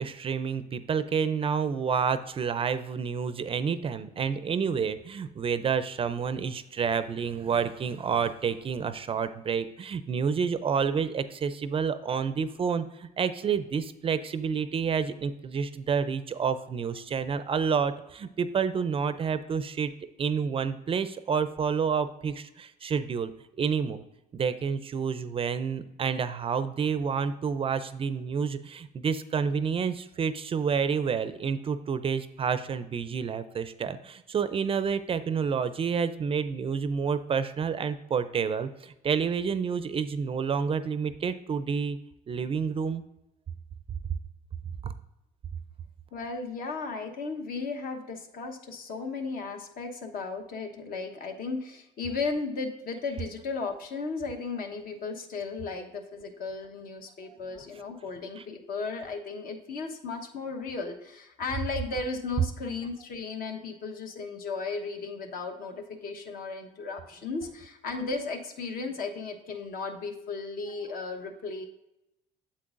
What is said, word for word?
Streaming, people can now watch live news anytime and anywhere, whether someone is traveling, working, or taking a short break. News is always accessible on the phone. Actually, this flexibility has increased the reach of news channel a lot. People do not have to sit in one place or follow a fixed schedule anymore. They can choose when and how they want to watch the news. This convenience fits very well into today's fast and busy lifestyle. So, in a way, technology has made news more personal and portable. Television news is no longer limited to the living room. Well, yeah, I think we have discussed so many aspects about it. Like, I think even the, with the digital options, I think many people still like the physical newspapers, you know, holding paper. I think it feels much more real. And like, there is no screen strain, and people just enjoy reading without notification or interruptions. And this experience, I think it cannot be fully uh, replicated